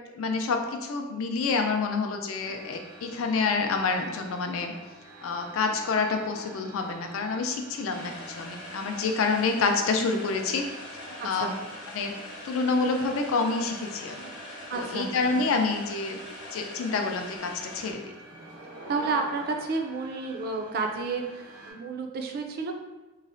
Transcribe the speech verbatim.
মানে সবকিছু মিলিয়ে আমার মনে হলো যে এ এখানে আর আমার জন্য মানে আ কাজ করাটা পসিবল হবে না। কারণ আমি শিখছিলাম না কিছু। আমি আমার যে কারণে কাজটা শুরু করেছি আ আচ্ছা, মানে তুলনামূলকভাবে কমই শিখেছি আমি। তো আচ্ছা। এই কারণেই আমি যে, যে চিন্তা করলাম যে কাজটা ছেড়ে দেই। তাহলে আপনার কাছে মূল অ কাজের মূল উদ্দেশ্যই ছিল